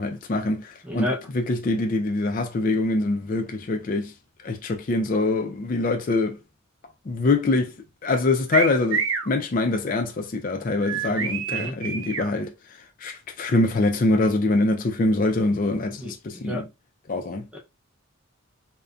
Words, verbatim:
zu machen. Und ja. wirklich, die, die, die, diese Hassbewegungen sind wirklich, wirklich echt schockierend, so wie Leute wirklich, also es ist teilweise, Menschen meinen das ernst, was sie da teilweise sagen und da reden die über halt schlimme Verletzungen oder so, die man dann dazu führen sollte und so, und also das ist ein bisschen ja. grausam.